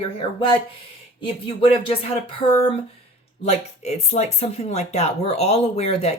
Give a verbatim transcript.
your hair wet. If you would have just had a perm, like it's like something like that. We're all aware that